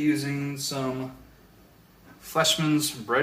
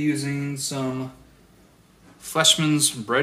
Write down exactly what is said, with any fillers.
Using some Fleischmann's bread